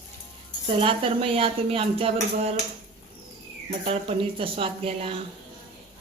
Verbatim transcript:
चला तर मग या तुम्ही आमच्याबरोबर मटार पनीरचा स्वाद घ्यायला.